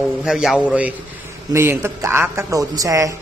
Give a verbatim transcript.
heo dầu rồi niền tất cả các đồ trên xe